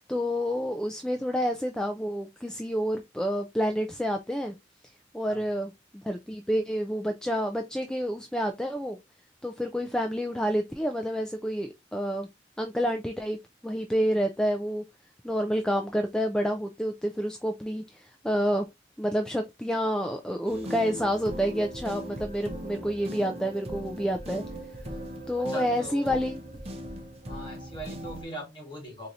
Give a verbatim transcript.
तो उसमें थोड़ा ऐसे था, वो किसी और प्लेनेट से आते हैं और हाँ अ, धरती पे वो बच्चा बच्चे के उसमें आता है वो। तो फिर कोई फैमिली उठा लेती है, मतलब ऐसे कोई अंकल आंटी टाइप वहीं पे रहता है वो, नॉर्मल काम करता है। बड़ा होते होते फिर उसको अपनी अ, मतलब शक्तियाँ, उनका एहसास होता है कि अच्छा मतलब मेरे मेरे को ये भी आता है, मेरे को वो भी आता है। तो मतलब ऐसी वाली। हाँ, ऐसी वाली तो फिर आपने वो देखा